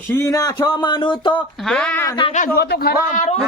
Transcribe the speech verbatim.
છી નાખો માનું તો હા કાકા જો તો ખરા